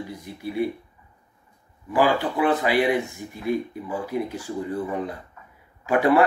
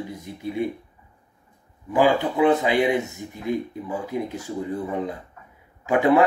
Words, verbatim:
জিতিলে মরতকলৰ চাইয়াৰে জিতিলে এই মৰতিনে কিছু কৰিব মানলা পটমা